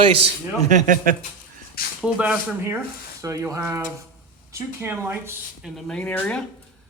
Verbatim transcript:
Place. Yep. Full bathroom here. So you'll have two can lights in the main area.